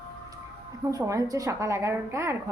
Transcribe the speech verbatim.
এখন সময় হচ্ছে সকাল এগারোটা আর